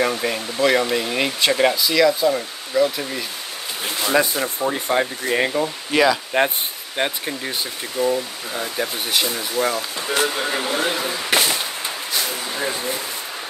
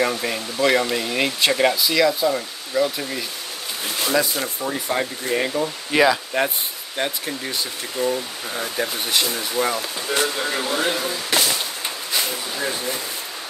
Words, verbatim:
young vein, the bullion vein. You need to check it out. See how it's on a relatively less than a forty-five degree angle? Yeah. That's that's conducive to gold uh, deposition as well. There's a Grizzly. There's a Grizzly.